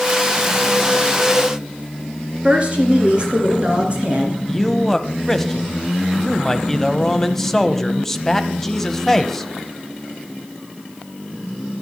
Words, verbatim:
First he released the little dog's head. You a Christian. You might be the Roman soldier who spat in Jesus' face.